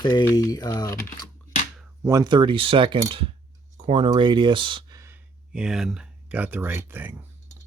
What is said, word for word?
a um, one thirty-second corner radius and got the right thing.